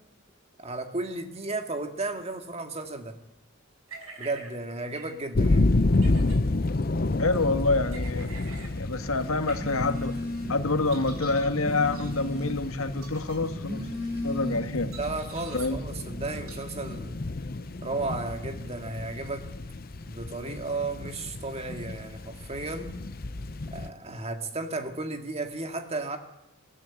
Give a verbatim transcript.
على كل دقيقه فوتها من غير ما تتفرج على المسلسل ده بجد، يعني هيعجبك جدا. حلو والله يعني، بس انا فاهم اصل حد حد برضه لما قلت له قال لي يا عم ده ممل ومش عارف، قلت له خلاص خلاص اتفرج عليه. لا لا خالص خالص، صدقني مسلسل روعه جدا، هيعجبك بطريقه مش طبيعيه يعني حرفيا. هتستمتع بكل دقيقه فيه، حتى